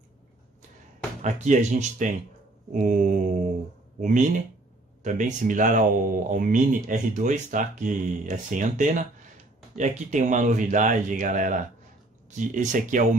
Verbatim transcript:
Aqui a gente tem o, o Mini, também similar ao, ao Mini R dois, tá? Que é sem antena. E aqui tem uma novidade, galera, que esse aqui é o